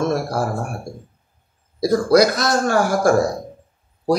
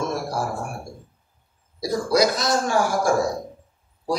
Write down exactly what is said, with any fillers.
ඔය කාරණා හතර. ඒතර ඔය කාරණා හතර